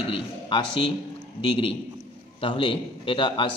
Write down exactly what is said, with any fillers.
degree আশি degree, তাহলে এটা আশি